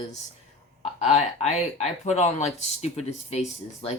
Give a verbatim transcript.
I I I put on like the stupidest faces, like